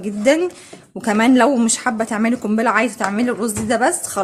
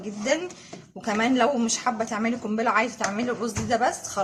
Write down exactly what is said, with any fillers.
جدا. وكمان لو مش حابه تعملي قنبله عايزه تعملي الرز ده بس